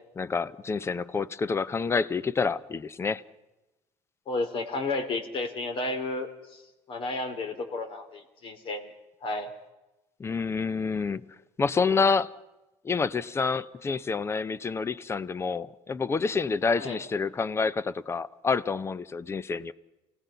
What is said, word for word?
なんか人生の構築とか考えていけたらいいですね。そうですね、考えていきたいですね。今だいぶ、まあ、悩んでるところなので、人生に。はい。うーん。まあそんな、今絶賛人生お悩み中のリキさんでも、やっぱご自身で大事にしてる考え方とかあると思うんですよ、人生に。